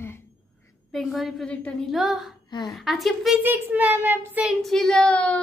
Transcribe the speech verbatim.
Bengali প্রজেক্টটা নিল। হ্যাঁ, আজকে ফিজিক্স ম্যাম অ্যাবসেন্ট ছিল।